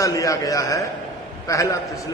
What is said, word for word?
लिया गया है। पहला